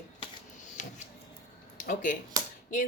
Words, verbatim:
okay, ये